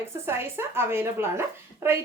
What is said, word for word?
Size available ആണ്. Rate